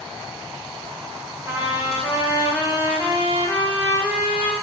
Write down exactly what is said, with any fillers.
(no speech)